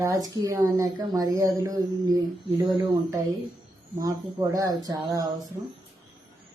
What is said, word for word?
రాజకీయం అన్నాక మర్యాదలు విలువలు ఉంటాయి, మాకు కూడా అవి చాలా అవసరం.